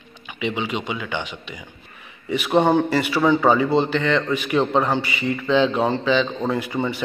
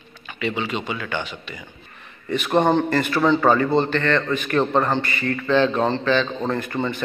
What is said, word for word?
Table के ऊपर लिटा सकते हैं। इसको हम इंस्ट्रूमेंट ट्रॉली बोलते हैं। इसके ऊपर हम शीट पैक, गाउन पैक और इंस्ट्रूमेंट